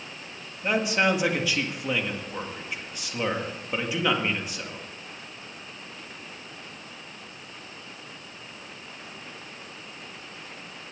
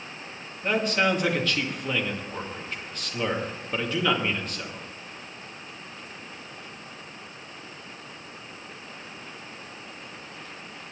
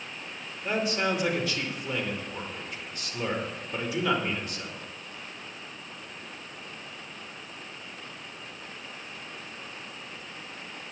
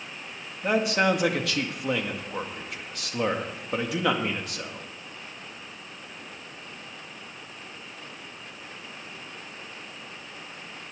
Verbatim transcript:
That sounds like a cheap fling at the poor creature, a slur, but I do not mean it so.